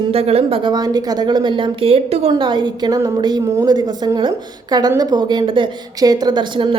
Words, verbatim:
ചിന്തകളും ഭഗവാന്റെ കഥകളുമെല്ലാം കേട്ടുകൊണ്ടായിരിക്കണം നമ്മുടെ ഈ മൂന്ന് ദിവസങ്ങളും കടന്നു പോകേണ്ടത്. ക്ഷേത്ര ദർശനം